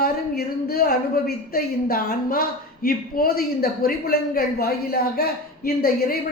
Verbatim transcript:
எல்லாரும் இருந்து அனுபவித்த இந்த ஆன்மா இப்போது இந்த பொறிப்புலன்கள் வாயிலாக இந்த இறைவன்